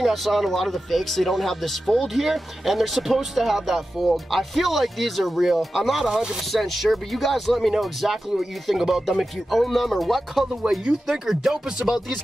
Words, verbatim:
I saw in a lot of the fakes, they don't have this fold here, and they're supposed to have that fold. I feel like these are real. I'm not one hundred percent sure, but you guys let me know exactly what you think about them, if you own them, or what colorway you think are dopest about these